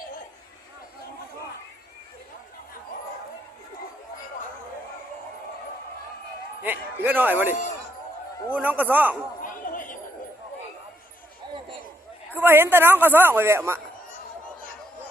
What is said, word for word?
เนี่ยเยอะหน่อยมาดิอู้น้องกระซองคือมาเห็นแต่น้องกระซองไปแบบมา